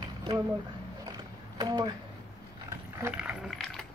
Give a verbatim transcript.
One more. One more.